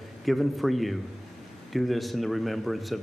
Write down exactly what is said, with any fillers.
given for you. Do this in the remembrance of